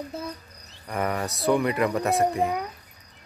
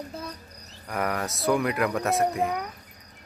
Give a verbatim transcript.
सौ मीटर हम बता सकते हैं।